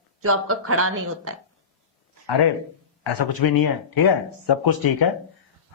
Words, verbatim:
जो आपका खड़ा नहीं होता है। अरे ऐसा कुछ भी नहीं है, ठीक है, सब कुछ ठीक है।